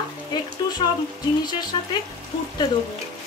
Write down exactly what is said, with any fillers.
একটু সব জিনিসের সাথে ফুটতে দেবো।